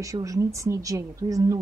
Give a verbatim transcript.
się już nic nie dzieje, tu jest nul.